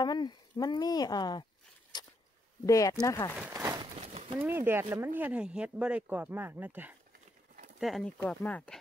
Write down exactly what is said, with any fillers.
มันมันมีเอ่อแดดนะคะมันมีแดดแล้วมันเฮ็ดให้เฮ็ดบ่ได้กรอบมากนะจ๊ะแต่อันนี้กรอบมาก